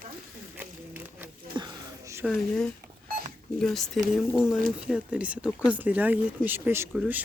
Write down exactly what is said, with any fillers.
Şöyle göstereyim. Bunların fiyatları ise dokuz lira yetmiş beş kuruş.